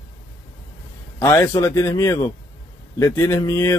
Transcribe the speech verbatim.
¿A eso le tienes miedo? ¿Le tienes miedo